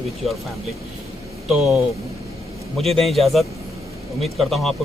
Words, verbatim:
With your family. तो मुझे दें इजाज़त, उम्मीद करता हूँ आपको